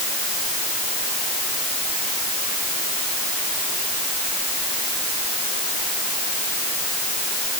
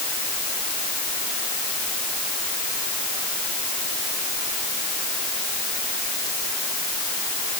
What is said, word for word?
(no speech)